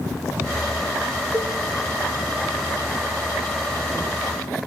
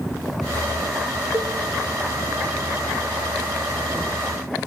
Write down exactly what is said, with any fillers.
(no speech)